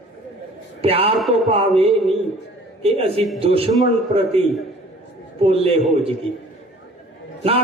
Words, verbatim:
ਪਿਆਰ ਤੋਂ ਭਾਵ ਇਹ ਨਹੀਂ ਕਿ ਅਸੀਂ ਦੁਸ਼ਮਣ ਪ੍ਰਤੀ ਪੋਲੇ ਹੋ ਜਾਈਏ।